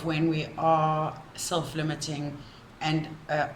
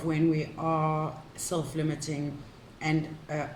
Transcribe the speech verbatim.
when we are self-limiting and uh,